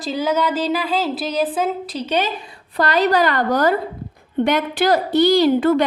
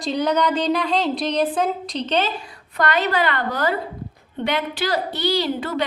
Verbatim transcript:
चिन्ह लगा देना है इंटीग्रेशन, ठीक है। फाइव बराबर वेक्टर ई इंटू